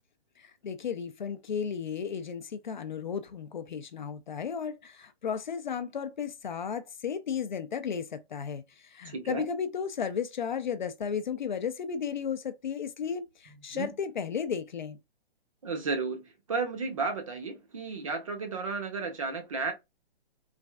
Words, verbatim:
देखिए, रिफंड के लिए एजेंसी का अनुरोध उनको भेजना होता है और प्रोसेस आमतौर पे सात से तीस दिन तक ले सकता है। ठीक है। कभी-कभी तो सर्विस चार्ज या दस्तावेज़ों की वजह से भी देरी हो सकती है, इसलिए हुँ, शर्तें पहले देख लें। ज़रूर। पर मुझे एक बात बताइए कि यात्रा के दौरान अगर अचानक प्लान